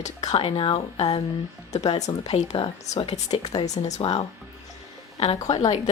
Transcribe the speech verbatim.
cutting out um, the birds on the paper so I could stick those in as well. And I quite like